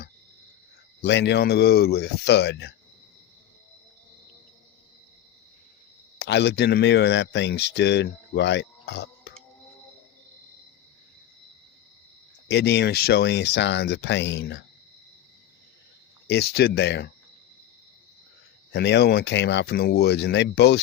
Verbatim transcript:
landing on the road with a thud. I looked in the mirror and that thing stood right up. It didn't even show any signs of pain. It stood there. And the other one came out from the woods, and they both